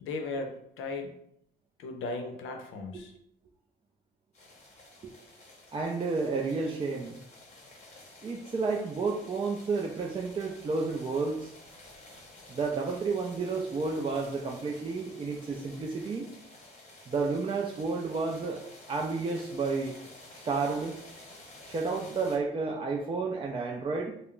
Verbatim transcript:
They were tied to dying platforms. And uh, a real shame. It's like both phones uh, represented closed goals. The double three one zero's world was completely in its simplicity. The Luminous world was ambiguous by Starwood. Shut out the like uh, iPhone and Android.